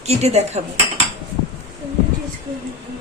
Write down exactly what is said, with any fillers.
কেটে দেখাবো।